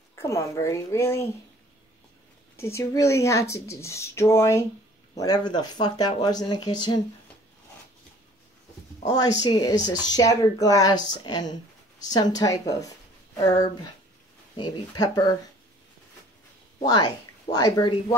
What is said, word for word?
Come on, Birdie, really? Did you really have to destroy whatever the fuck that was in the kitchen? All I see is a shattered glass and some type of herb, maybe pepper. Why? Why, Birdie? Why?